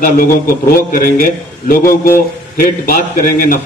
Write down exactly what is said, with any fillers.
लोगों को प्रोवोक करेंगे, लोगों को हेट बात करेंगे,